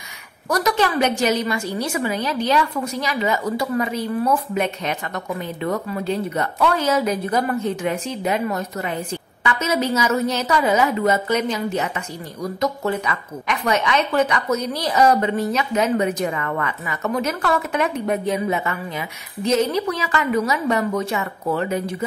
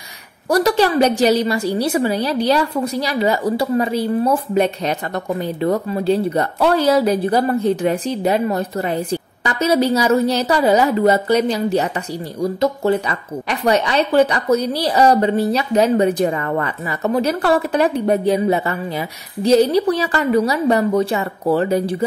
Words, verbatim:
Untuk yang black jelly mask ini sebenarnya dia fungsinya adalah untuk meremove blackheads atau komedo, kemudian juga oil dan juga menghidrasi dan moisturizing. Tapi lebih ngaruhnya itu adalah dua klaim yang di atas ini untuk kulit aku. F Y I, kulit aku ini e, berminyak dan berjerawat. Nah, kemudian kalau kita lihat di bagian belakangnya, dia ini punya kandungan bambu charcoal dan juga